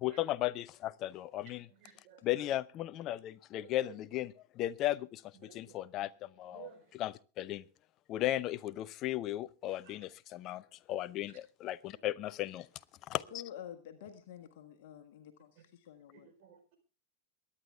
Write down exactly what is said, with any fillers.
we'll talk about this after though. I mean, Benny, yeah, like like girl and again, the entire group is contributing for that um uh, to come to Berlin. We don't know if we do free will or we're doing a fixed amount or we're doing like we're not, we're not saying no. So uh, the bed is not in the, um, in the constitution or what?